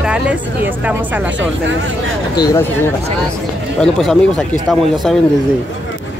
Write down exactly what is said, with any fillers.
y estamos a las órdenes. Ok, gracias, señora. Bueno, pues amigos, aquí estamos, ya saben, desde